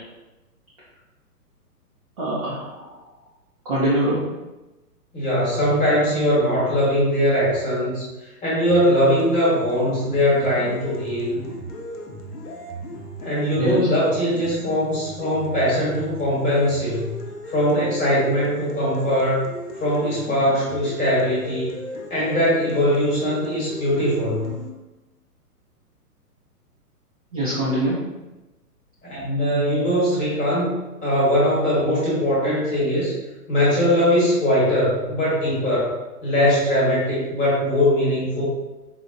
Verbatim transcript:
Uh, Continue. Yeah, sometimes you are not loving their actions and you are loving the wounds they are trying to heal. And you know, Yes. love changes forms from passion to companionship, from excitement to comfort, from sparks to stability, and that evolution is beautiful. Yes. Continue. And uh, you know, Srikant, uh, one of the most important thing is mature love is quieter but deeper, less dramatic but more meaningful.